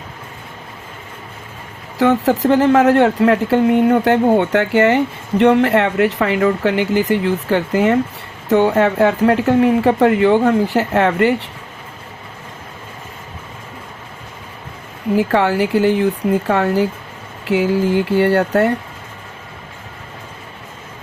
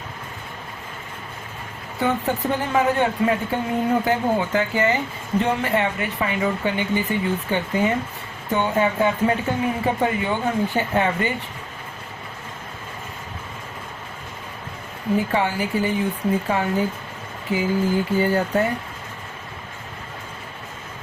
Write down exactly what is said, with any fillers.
तो सबसे पहले हमारा जो अर्थमेटिकल मीन होता है वो होता क्या है, जो हम एवरेज फाइंड आउट करने के लिए इसे यूज़ करते हैं। तो अर्थमेटिकल मीन का प्रयोग हमेशा एवरेज निकालने के लिए यूज़ निकालने के लिए किया जाता है।